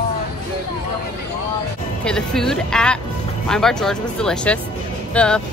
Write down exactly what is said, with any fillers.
Okay, the food at Wine Bar George was delicious. The